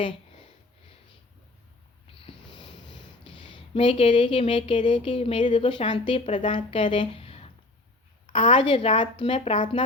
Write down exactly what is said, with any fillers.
मैं कह रही कि मैं कह रही कि मेरे दिल को शांति प्रदान करें। आज रात में प्रार्थना